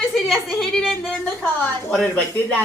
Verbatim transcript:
seriously হেডি rain দেন খাওয়ার পরের বাইতে